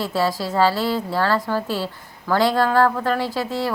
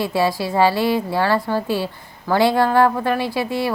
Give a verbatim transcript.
त्याशी झाली ज्ञानस्मृती. मणिगंगा पुत्र निचती